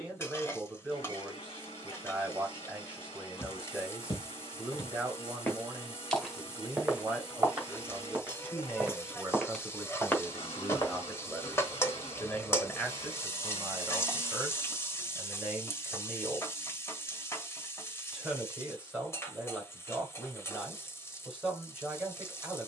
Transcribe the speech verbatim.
At the end of April, the billboards, which I watched anxiously in those days, bloomed out one morning with gleaming white posters on which two names were impressively printed in blue office letters. The name of an actress of whom I had often heard, and the name Camille. Eternity itself lay like the dark wing of night, or some gigantic allegory.